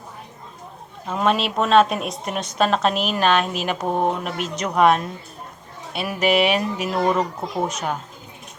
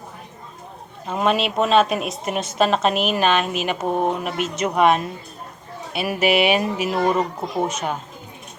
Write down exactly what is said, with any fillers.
Ang mani po natin is tinusta na kanina, hindi na po nabidyohan. And then, dinurog ko po siya.